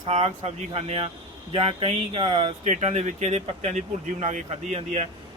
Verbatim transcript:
ਸਾਗ ਸਬਜ਼ੀ ਖਾਂਦੇ ਆ ਜਾਂ ਕਈ ਸਟੇਟਾਂ ਦੇ ਵਿੱਚ ਇਹਦੇ ਪੱਤਿਆਂ ਦੀ ਭੁਰਜੀ ਬਣਾ ਕੇ ਖਾਧੀ ਜਾਂਦੀ ਹੈ।